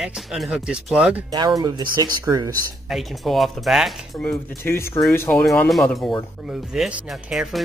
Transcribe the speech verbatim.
Next, unhook this plug. Now remove the six screws. Now you can pull off the back. Remove the two screws holding on the motherboard. Remove this. Now carefully